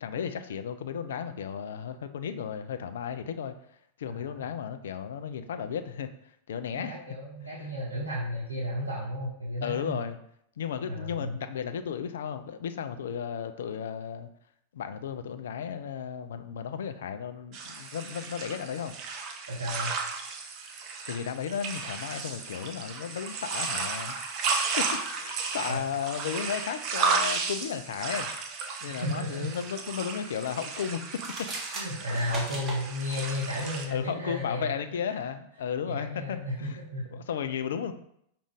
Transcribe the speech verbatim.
Thằng đấy thì chắc chỉ có, có mấy đứa con gái mà kiểu ờ, hơi, hơi con nít rồi hơi thảo mai thì thích thôi, chứ còn mấy đứa con gái mà nó kiểu nó, nó nhìn phát là biết thì nó né. Các kiểu các kiểu như là trưởng thành này kia là không cần đúng không, kiểu như Ừ đúng thế. rồi. Nhưng mà cái nhưng mà À, đặc biệt là cái tụi biết sao không, biết sao mà tụi ờ, tụi ờ, bạn của tôi mà tụi con gái ờ, mà mà nó không thích là Khải, nó nó nó, nó để ghét đám đấy không. tại sao? Thì vì đám đấy nó nhìn thảo mai, xong rồi kiểu lúc nào nó nó cũng sợ hả, sợ vì cái khác uh, cung với thằng Khải, nên là nó thì nó nó nó, nó, nó kiểu là hậu cung. À, hậu cung, nghe nghe cả cái Ừ, hậu cung bảo vệ này kia hả, ừ đúng rồi. nghe, nghe. Xong rồi nhìn mà đúng